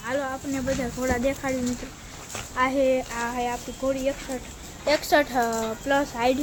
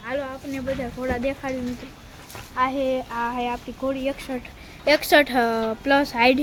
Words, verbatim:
હાલો આપણે બધા ઘોડા દેખાડ્યું મિત્રો. આ હે આ હે આપણી ઘોડી એકસઠ એકસઠ પ્લસ હાઈટ